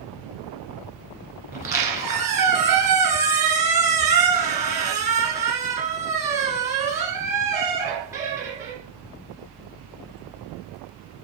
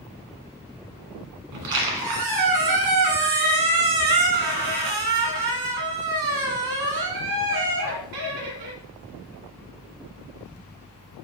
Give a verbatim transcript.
(no speech)